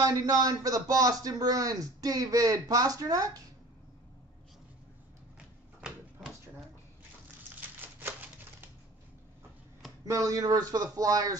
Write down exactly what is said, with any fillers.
ninety-nine for the Boston Bruins, David Pastrnak. David Pastrnak. Metal Universe for the Flyers,